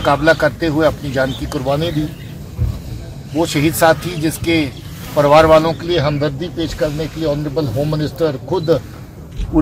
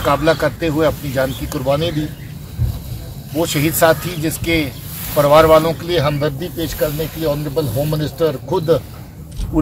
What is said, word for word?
मुकाबला करते हुए अपनी जान की कुर्बानी दी। वो शहीद साथी जिसके परिवार वालों के लिए हमदर्दी पेश करने के लिए ऑनरेबल होम मिनिस्टर खुद